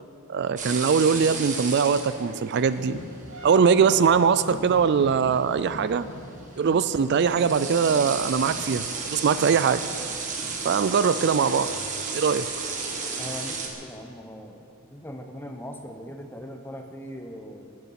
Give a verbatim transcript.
آه، كان الاول يقول لي يا ابني انت مضيع وقتك في الحاجات دي. اول ما يجي بس معايا معسكر كده ولا اي حاجه، يقول له بص انت اي حاجه بعد كده انا معاك فيها، بص معاك في اي حاجه، فنجرب كده مع بعض. ايه رايك؟ اه نفس كده يا عم. هو خصوصا ان كمان المعسكر اللي جاي ده تقريبا طالع فيه